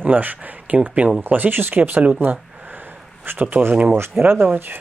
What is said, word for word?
Наш Kingpin, он классический абсолютно, что тоже не может не радовать.